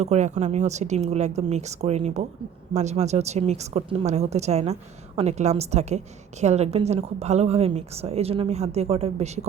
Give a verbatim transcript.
করে এখন আমি হচ্ছে ডিমগুলো একদম মিক্স করে নিব। মাঝে মাঝে হচ্ছে মিক্স করতে মানে হতে চায় না, অনেক লাম্পস থাকে, খেয়াল রাখবেন যেন খুব ভালোভাবে মিক্স হয়। এই জন্য আমি হাত দিয়ে করাটা বেশি